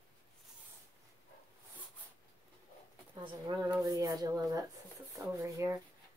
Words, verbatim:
As I'm running over the edge a little bit since it's over here.